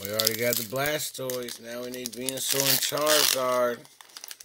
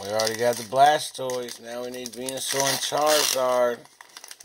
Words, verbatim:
We already got the Blastoise. Now we need Venusaur and Charizard.